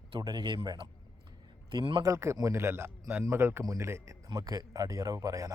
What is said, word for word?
തുടരുകയും വേണം. തിന്മകൾക്ക് മുന്നിലല്ല, നന്മകൾക്ക് മുന്നിലേ നമുക്ക് അടിയറവ് പറയാനാവും.